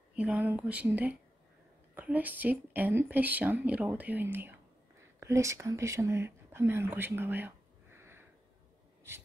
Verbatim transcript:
이라는 곳인데 클래식 앤 패션 이라고 되어 있네요. 클래식한 패션을 판매하는 곳인가봐요.